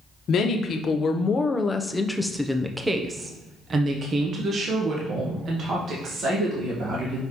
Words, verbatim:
Many people were more or less interested in the case, and they came to the Sherwood home and talked excitedly about it in